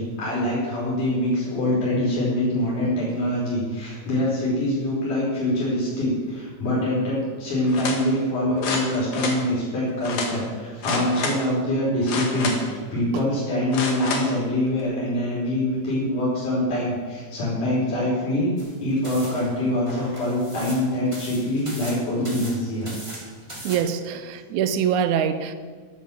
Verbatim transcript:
I like how they mix old tradition with modern technology. Their cities look like futuristic, but at the same time they follow old custom and respect culture. I also love their discipline. People stand in lines everywhere and everything works on time. Sometimes I feel if our country also followed time that city life would be easier. Yes, yes, you are right.